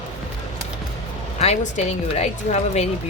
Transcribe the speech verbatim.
I was telling you, right? You have a very beautiful